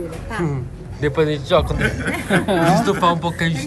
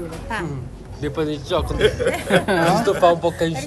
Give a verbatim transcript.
Depois a gente joga. Estufar um pouco a gente